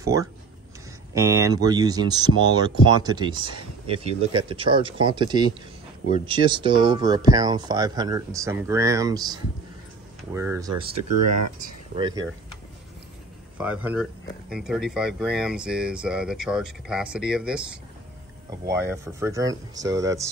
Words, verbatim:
for, and we're using smaller quantities. If you look at the charge quantity, we're just over a pound, five hundred and some grams. Where's our sticker at? Right here. five hundred thirty-five grams is uh, the charge capacity of this, of Y F refrigerant. So that's